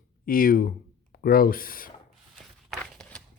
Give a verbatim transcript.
Ew. Gross.